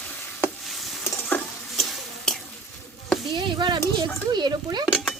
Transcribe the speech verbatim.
দিয়ে এবার আমি একটু এর উপরে